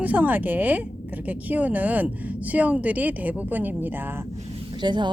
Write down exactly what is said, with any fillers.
풍성하게 그렇게 키우는 수영들이 대부분입니다. 그래서